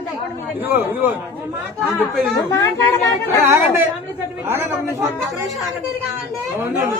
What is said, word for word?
చెప్పేది ఆగండి ఆగండి